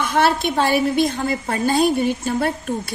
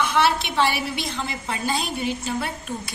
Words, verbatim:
आहार के बारे में भी हमें पढ़ना है यूनिट नंबर टू के